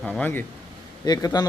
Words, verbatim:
ਖਾਵਾਂਗੇ। ਇੱਕ ਤੁਹਾਨੂੰ